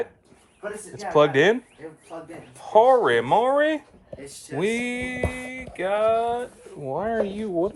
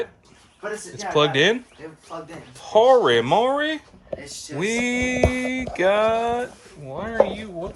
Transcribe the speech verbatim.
But it's, it's yeah, plugged in? It's plugged in. Hore Maury, we got... Why are you... What?